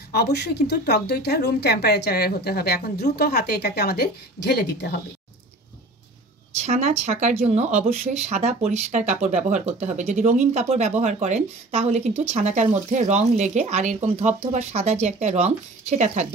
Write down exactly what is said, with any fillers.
অবশ্যই কিন্তু টক দইটা রুম টেম্পারেচারের হতে হবে। এখন দ্রুত হাতে এটাকে আমাদের ঢেলে দিতে হবে। ছানা ছাকার জন্য অবশ্যই সাদা পরিষ্কার কাপড় ব্যবহার করতে হবে। যদি রঙিন কাপড় ব্যবহার করেন তাহলে কিন্তু ছানাটার মধ্যে রং লেগে আর এরকম ধবধবা সাদা যে একটা রং সেটা থাকবে।